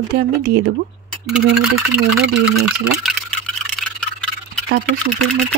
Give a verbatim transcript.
মধ্যে আমি দিয়ে দেবো। ডিমের মধ্যে একটু নুনও দিয়ে নিয়েছিলাম। তারপর স্যুপের মধ্যে